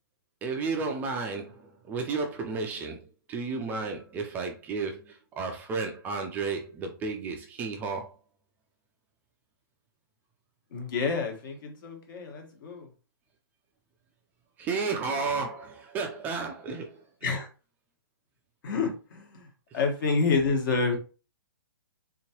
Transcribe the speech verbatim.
If you don't mind, with your permission, do you mind if I give our friend Andre the biggest hee haw? Yeah, I think it's okay. Let's go. Hee haw! I think he deserved